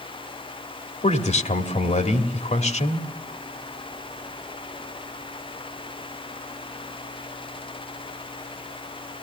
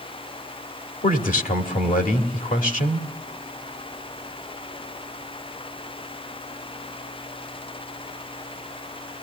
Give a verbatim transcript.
Where did this come from, Letty? He questioned.